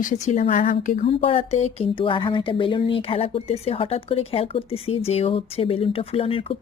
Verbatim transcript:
এসেছিলাম আরহামকে ঘুম পড়াতে, কিন্তু আরহাম একটা বেলুন নিয়ে খেলা করতেছে। হঠাৎ করে খেয়াল করতেছি যে ও হচ্ছে বেলুনটা ফুলানোর খুব